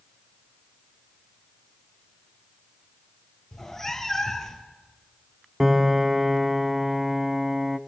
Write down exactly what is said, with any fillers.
(no speech)